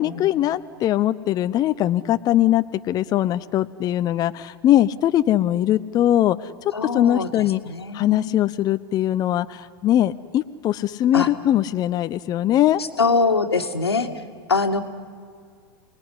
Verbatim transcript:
にくいなって思ってる誰か味方になってくれそうな人っていうのが、ね、ひとりでもいると、ちょっとそのそうです人にね。話をするっていうのは、ね、一歩進めるかあ、もしれないですよね。そうですね。あの